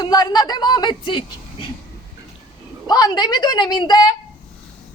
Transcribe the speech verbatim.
devam ettik. Pandemi döneminde